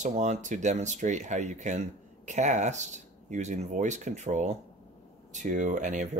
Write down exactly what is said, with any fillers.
I also want to demonstrate how you can cast using voice control to any of your